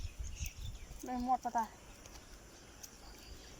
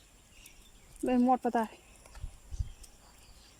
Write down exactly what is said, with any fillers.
Lên một vào tay.